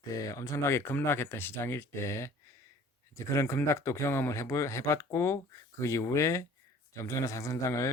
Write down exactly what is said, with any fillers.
때 엄청나게 급락했던 시장일 때 이제 그런 급락도 경험을 해보, 해봤고 그 이후에 엄청난 상승장을